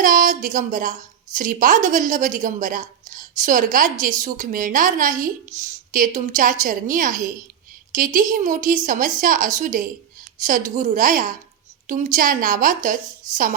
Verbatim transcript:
दिगंबरा, श्रीपाद वल्लभ दिगंबरा, स्वर्गात जे सुख मिळणार नाही ते तुमच्या चरणी आहे. कितीही मोठी समस्या असू दे, सद्गुरुराया तुमच्या नावातच समा